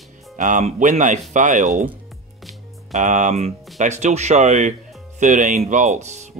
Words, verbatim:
Um, when they fail, um, they still show thirteen volts,